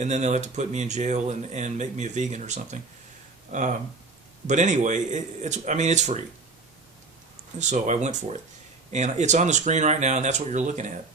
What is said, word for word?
and then they'll have to put me in jail and, and make me a vegan or something. Um, but anyway, it, it's I mean, it's free. So I went for it. And it's on the screen right now, and that's what you're looking at.